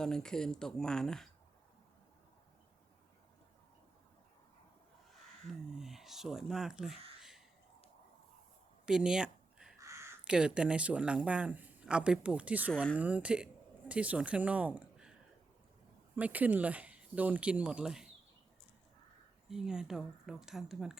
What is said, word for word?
ตอนกลางคืนตกมานะสวยมากเลยปีนี้เกิดแต่ในสวนหลังบ้านเอาไปปลูกที่สวนที่ที่สวนข้างนอกไม่ขึ้นเลยโดนกินหมดเลยนี่ไงดอกดอกทานตะวัน